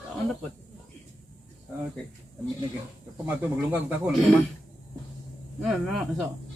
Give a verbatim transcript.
On dapat. Okay. Ambil lagi. Kau mah tu berlonggar aku takut nak mah. Nah, nah, so.